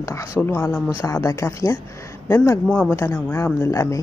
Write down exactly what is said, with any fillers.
تحصلوا على مساعدة كافية من مجموعة متنوعة من الأماكن